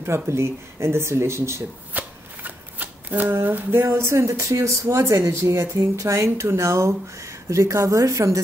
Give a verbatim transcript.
properly in this relationship. Uh, they're also in the Three of Swords energy, I think, trying to now recover from this